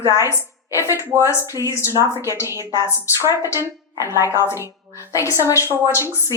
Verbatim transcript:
guys. If it was, please do not forget to hit that subscribe button and like our video. Thank you so much for watching. See